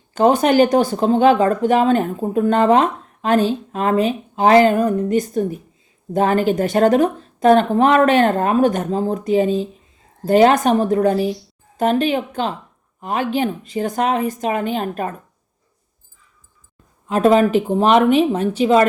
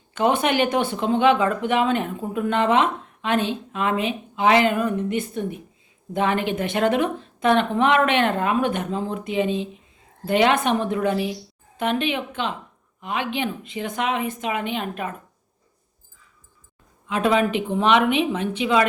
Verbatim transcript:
కౌసల్యతో సుఖముగా గడుపుదామని అనుకుంటున్నావా అని ఆమె ఆయనను నిందిస్తుంది. దానికి దశరథుడు తన కుమారుడైన రాముడు ధర్మమూర్తి అని, దయాసముద్రుడని, తండ్రి యొక్క ఆజ్ఞను శిరసావహిస్తాడని అంటాడు. అటువంటి కుమారుని మంచివాడి